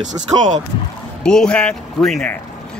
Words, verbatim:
This is called blue hat, green hat.